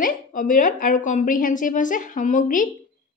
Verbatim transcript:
অবিৰত আৰু কম্প্ৰিহেনসিভ হৈছে সামগ্ৰিক